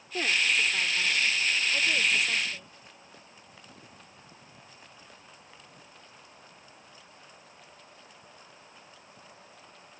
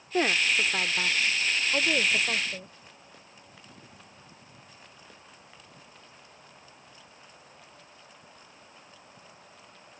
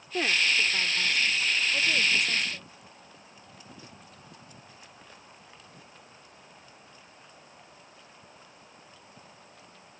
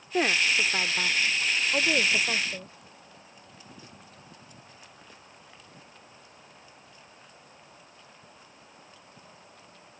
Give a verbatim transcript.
Yeah, it's like that. I do it exactly.